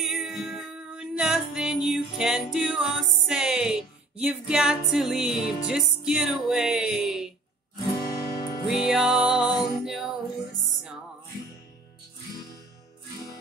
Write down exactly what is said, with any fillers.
you, nothing you can do or say. You've got to leave, just get away. We all know the song.